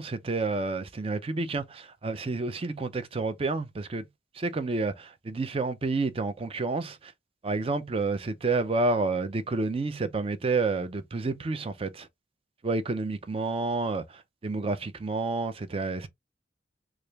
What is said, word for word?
c'était euh, c'était une république, hein. Ah, c'est aussi le contexte européen, parce que tu sais, comme les, euh, les différents pays étaient en concurrence, par exemple, euh, c'était avoir euh, des colonies, ça permettait euh, de peser plus, en fait. Tu vois, économiquement, euh, démographiquement, c'était.